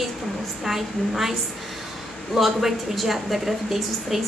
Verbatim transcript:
para mostrar e tudo mais. Logo vai ter o diário da gravidez, os três